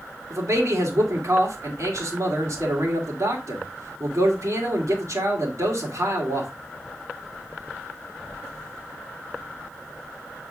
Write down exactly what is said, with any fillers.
If a baby has whooping cough, an anxious mother, instead of ringing up the doctor, will go to the piano and give the child a dose of Hiawatha.